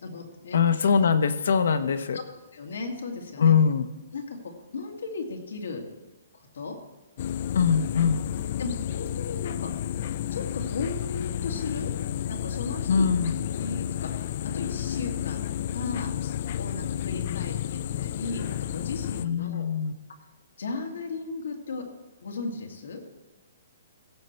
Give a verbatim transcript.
多分ね。うん、そうなんです、そうなんです。そうですよねそうですよね。うん。なんかこう、のんびりできること？うんうん。でもそれになんか、ちょっとぼーっとする、なんかそのう日ん。とか、あといっしゅうかんとかをなんか振り返ってみたり、あとご自う身のん。ジャーナリングってご存知です？